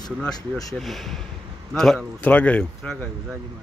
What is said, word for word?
su našli još jednu. Nažalost, tragaju. Tragaju za njima.